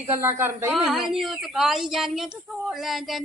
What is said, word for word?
ਗੱਲਾਂ ਕਰਨ ਦਈ ਮੈਨੂੰ ਨਹੀਂ ਉਹ ਤਾਂ ਖਾ ਹੀ ਜਾਣੀਆਂ ਤੇ ਤੋੜ ਲੈਣ